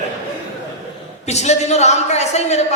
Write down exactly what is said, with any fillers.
पिछले दिनों राम का ऐसा ही मेरे